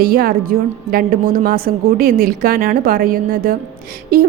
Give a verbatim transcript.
ഈ അർജുൻ രണ്ട് മൂന്ന് മാസം കൂടി നിൽക്കാനാണ് പറയുന്നത്. ഈ